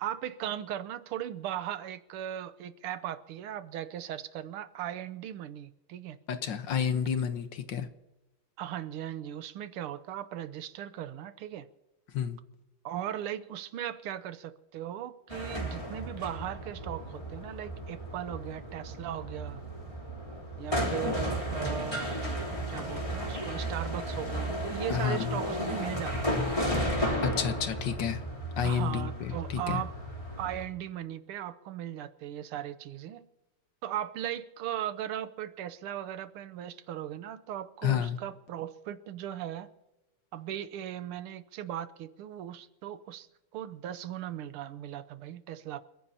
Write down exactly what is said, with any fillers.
आप एक काम करना, थोड़ी बाहर एक एक ऐप आती है, आप जाके सर्च करना आई एन डी मनी, ठीक है। अच्छा, आई एन डी मनी, ठीक है। हाँ जी हाँ जी, उसमें क्या होता है, आप रजिस्टर करना, ठीक है। हम्म। और लाइक उसमें आप क्या कर सकते हो कि जितने भी बाहर के स्टॉक होते हैं ना, लाइक एप्पल हो गया, टेस्ला हो गया, या फिर अ, क्या बोलते हैं उसको, स्टारबक्स हो गया, तो ये सारे हाँ। स्टॉक उसमें मिल जाते हैं। अच्छा अच्छा, ठीक है। आई एन डी हाँ, पे, तो ठीक है। आप आई एन डी मनी पे आपको मिल जाते हैं ये सारी चीजें। तो आप लाइक अगर आप टेस्ला वगैरह पे इन्वेस्ट करोगे ना, तो आपको उसका हाँ। प्रॉफिट जो है, अभी ए, मैंने एक से बात की थी, वो उस तो उसको दस गुना मिल रहा मिला था भाई टेस्ला।